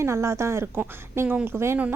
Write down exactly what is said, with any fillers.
நல்லா தான் இருக்கும். நீங்கள் உங்களுக்கு வேணும்னா